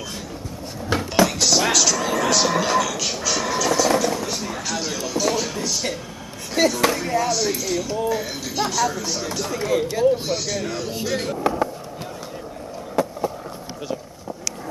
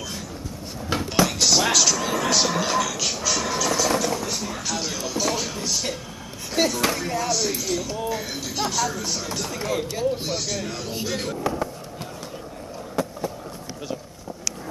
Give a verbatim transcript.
There's a